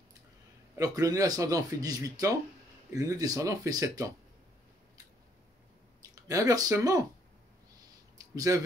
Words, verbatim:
Alors que le nœud ascendant fait dix-huit ans, et le nœud descendant fait sept ans. Et inversement, vous avez